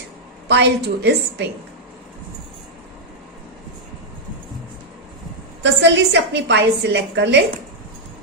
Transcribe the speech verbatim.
Pile two is pink. तसल्ली से अपनी पाइल सिलेक्ट कर ले.